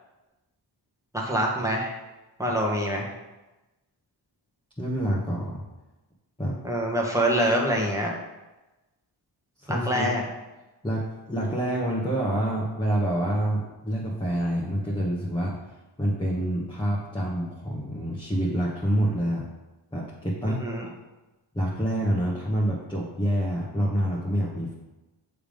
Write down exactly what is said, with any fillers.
รักๆไหมว่าเรามีไหมไม่เป็นไรก่อนแบบเออแบบเฟิร์สเลิฟอะไรเงี้ยรักแรกรักรักแรกมันก็แบบว่าเวลาแบบว่าเลิกกับแฟนอะไรมันก็จะรู้สึกว่ามันเป็นภาพจำของชีวิตรักทั้งหมดเลยอะแบบเก็ตปะรักแรกอะนะถ้ามันแบบจบแย่รอบหน้าเราก็ไม่อยากมี